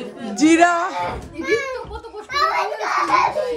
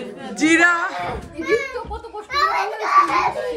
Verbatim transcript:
জিরা